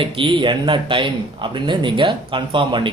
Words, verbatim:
எண்ண டைம் அப்படின்னு நீங்க கன்ஃபார்ம் பண்ணி